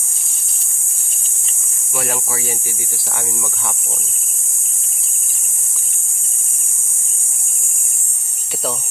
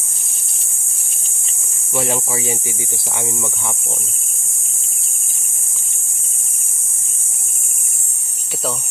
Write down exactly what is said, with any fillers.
walang kuryente dito sa amin maghapon. Ito,